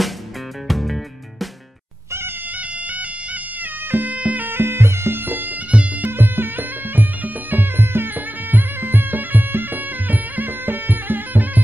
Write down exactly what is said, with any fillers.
(no speech)